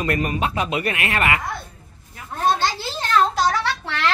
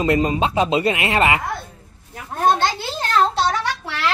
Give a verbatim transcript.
mình mà bắt ta bự cái này hả bà? Không, đã dí đâu, không còn nó bắt mà.